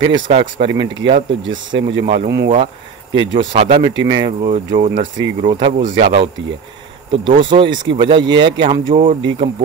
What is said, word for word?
फिर इसका एक्सपेरिमेंट किया तो जिससे मुझे मालूम हुआ कि जो सादा मिट्टी में वो जो नर्सरी ग्रोथ है वो ज़्यादा होती है। तो दोस्तों इसकी वजह ये है कि हम जो डीकम्पोज